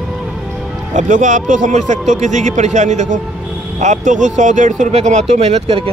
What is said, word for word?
अब देखो, आप तो समझ सकते हो किसी की परेशानी। देखो, आप तो खुद सौ डेढ़ सौ रुपये कमाते हो मेहनत करके।